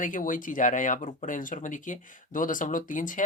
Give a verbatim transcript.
देखिए वही चीज आ रहा है यहाँ पर ऊपर आंसर में, देखिए दो दशमलव तीन छः